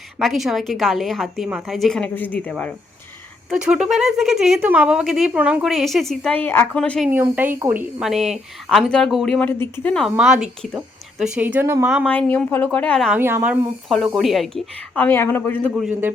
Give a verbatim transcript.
বাকি সবাইকে গালে, হাতে, মাথায় যেখানে খুশি দিতে পারো। তো ছোটোবেলা থেকে যেহেতু মা বাবাকে দিয়ে প্রণাম করে এসেছি, তাই এখনও সেই নিয়মটাই করি। মানে আমি তো আর গৌরী মাঠে দীক্ষিত না, মা দীক্ষিত, তো সেই জন্য মা মায়ের নিয়ম ফলো করে আর আমি আমার ফলো করি আর কি। আমি এখনও পর্যন্ত গুরুজনদের